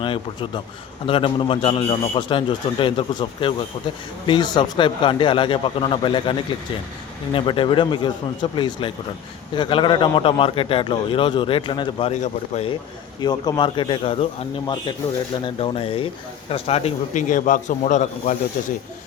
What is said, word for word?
ఇప్పుడు చూద్దాం. అందుకంటే ముందు మన ఛానల్లో ఉన్నాం. ఫస్ట్ టైం చూస్తుంటే ఇంతకు సబ్స్క్రైబ్ కాకపోతే ప్లీజ్ సబ్స్క్రైబ్ కాండి. అలాగే పక్కన ఉన్న బెల్ ఐకాన్ని క్లిక్ చేయండి. నేను పెట్టే వీడియో మీకు చూస్తే ప్లీజ్ లైక్ కొట్టండి. ఇక కలకడ టమోటా మార్కెట్ యార్డ్లో ఈరోజు రేట్లు అనేది భారీగా పడిపోయాయి. ఈ ఒక్క మార్కెటే కాదు, అన్ని మార్కెట్లు రేట్లు అనేది డౌన్ అయ్యాయి. ఇక్కడ స్టార్టింగ్ ఫిఫ్టీన్ కే బాక్స్ మూడో రకం క్వాలిటీ వచ్చేసి